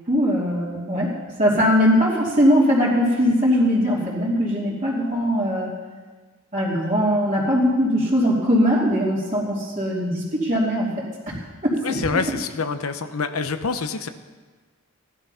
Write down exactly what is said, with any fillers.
Du coup, euh, ouais, ça ça amène pas forcément en fait un conflit, c'est ça que je voulais dire en fait, même que je n'ai pas grand, euh, un grand, on n'a pas beaucoup de choses en commun, mais on, s'en- on se dispute jamais en fait. Oui, c'est vrai, c'est super intéressant. Mais euh, je pense aussi que ça